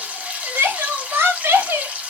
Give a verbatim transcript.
Leyla, Ozan Bey.